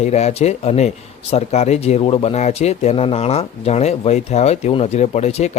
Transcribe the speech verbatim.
થઈ રહ્યા છે અને સરકારે જે રોડ બનાવ્યા છે તેના નાણાં જાણે વ્યય થયા હોય તેવું નજરે પડે છે।